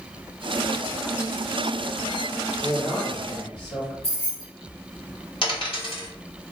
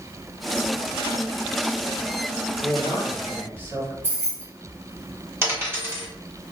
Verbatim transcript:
So